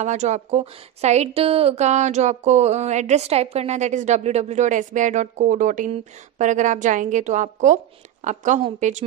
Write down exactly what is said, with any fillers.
जो आपको साइट का जो आपको एड्रेस टाइप करना है that is W W W dot S B I dot co dot in पर अगर आप जाएंगे तो आपको आपका होम पेज